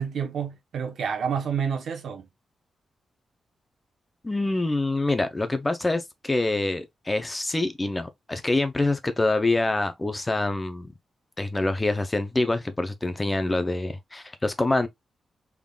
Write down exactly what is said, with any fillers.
el tiempo, pero que haga más o menos eso. Mm, mira, lo que pasa es que es sí y no. Es que hay empresas que todavía usan tecnologías así antiguas que por eso te enseñan lo de los comandos.